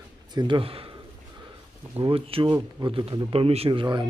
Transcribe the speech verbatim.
Sinto go chua with the permission.